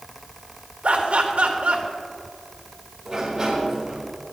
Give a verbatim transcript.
(no speech)